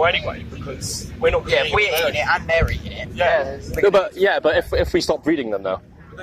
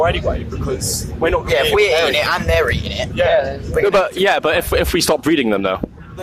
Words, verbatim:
anyway, because we're not. Yeah, if we're eating it and they're eating it. Yeah. yeah but yeah, but if if we stop breeding them though.